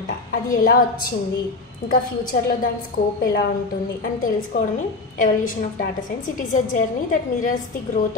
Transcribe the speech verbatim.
అది ఎలా వచ్చింది, ఇంకా ఫ్యూచర్లో దాని స్కోప్ ఎలా ఉంటుంది అని తెలుసుకోవడమే evolution of data science. It is a journey that mirrors the growth